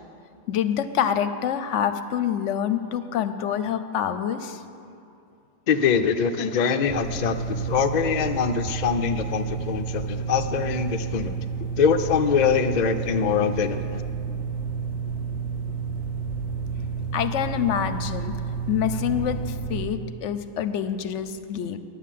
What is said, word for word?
Did the character have to learn to control her powers? She did. It was a journey of self-discovery and understanding the consequences of altering destiny. There were some really interesting moral dilemmas. I can imagine messing with fate is a dangerous game.